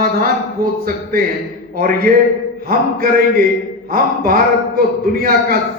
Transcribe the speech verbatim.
समाधान खोज सकते हैं और ये हम करेंगे। हम भारत को दुनिया का